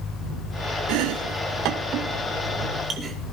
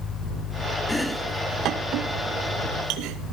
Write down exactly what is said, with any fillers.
(no speech)